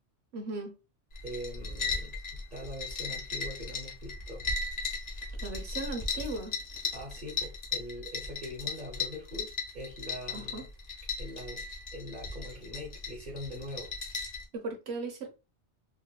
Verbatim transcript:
Ujú. Em, está la versión antigua que no hemos visto. La versión antigua. Ah, sí, pues, el, esa que vimos, la Brotherhood, es la, es la, es la como el remake, le hicieron de nuevo. ¿Y por qué le hicieron?